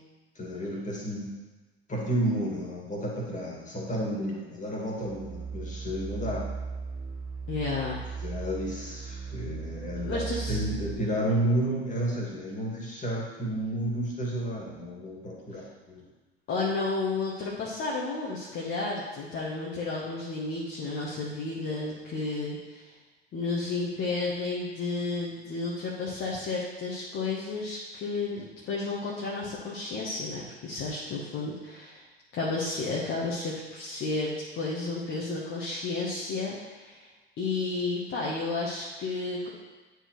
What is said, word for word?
Estás a ver? Até se lhe partiu o mundo, voltar para trás, saltar o mundo, dar a volta ao mundo, mas eh, não dá. Yeah. Não fazer nada disso. É, Mas tu, tem de tirar o muro, é, ou seja, é não deixar que o muro esteja lá, não, não procurar. ou não ultrapassar o muro, se calhar, tentar manter alguns limites na nossa vida que nos impedem de, de ultrapassar certas coisas que depois vão contra a nossa consciência, não é? Porque isso acho que no fundo acaba, se, acaba sempre por ser depois um peso na consciência e pá, eu acho que